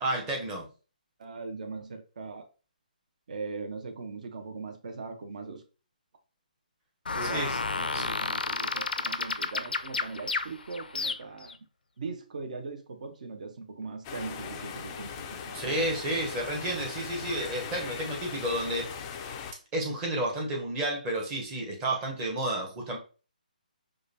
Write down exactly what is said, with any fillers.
Ah, el techno. tal, ya más cerca, eh, no sé, como música un poco más pesada, como más oscura, Sí, ese, ese, ese ambiente. Ya no es como tan eléctrico, como tan disco, diría yo, disco pop, sino ya es un poco más técnico. sí, sí, se reentiende, sí, sí, sí, es techno, techno típico, donde es un género bastante mundial, pero sí, sí, está bastante de moda, justa-